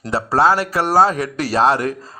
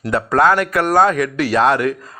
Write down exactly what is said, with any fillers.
இந்த பிளானுக்கெல்லாம் ஹெட்டு யார்,